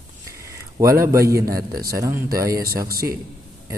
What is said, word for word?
Wala bayyinata sareng teu aya saksi